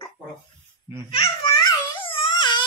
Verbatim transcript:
Mm.